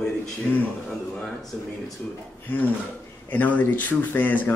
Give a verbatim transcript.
Poetic shit hmm. on the underline, some meaning to it. Hmm. And only the true fans gonna